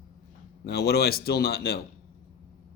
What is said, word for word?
Now, what do I still not know?